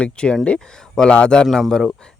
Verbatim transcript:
Click చేయండి. వాళ్ళ Aadhaar number